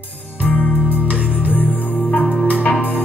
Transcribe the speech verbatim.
(no speech)